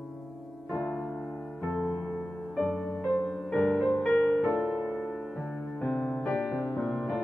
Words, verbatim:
(no speech)